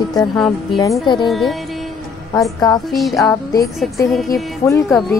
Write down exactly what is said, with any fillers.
इस तरह ब्लेंड करेंगे और काफ़ी आप देख सकते हैं कि फुल कवरेज